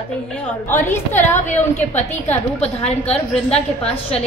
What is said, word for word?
हैं और, और इस तरह वे उनके पति का रूप धारण कर वृंदा के पास चले